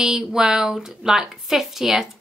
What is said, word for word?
World like fiftieth